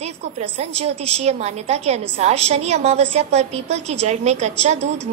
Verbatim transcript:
देव को प्रसन्न ज्योतिषीय मान्यता के अनुसार शनि अमावस्या पर पीपल की जड़ में कच्चा दूध